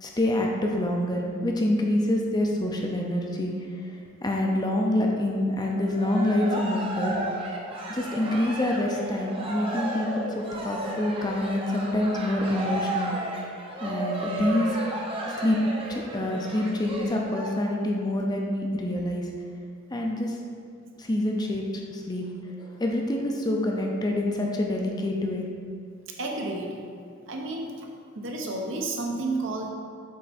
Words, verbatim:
stay active longer, which increases their social energy. And long li- in and these long lights in winter just increase our rest time, making people so thoughtful, calm, and sometimes more emotional. And these sleep ch- uh, sleep changes our personality more than we realize. And this season shapes sleep. Everything is so connected in such a delicate way. Agreed. I mean, there is always something called